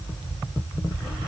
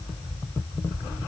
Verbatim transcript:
(no speech)